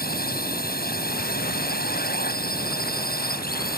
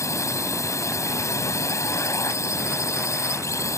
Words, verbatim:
(no speech)